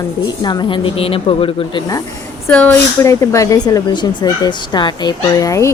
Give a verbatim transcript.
ఉంది. నా మెహందీ నేనే పొగుడుకుంటున్నా. సో ఇప్పుడైతే బర్త్డే సెలబ్రేషన్స్ అయితే స్టార్ట్ అయిపోయాయి.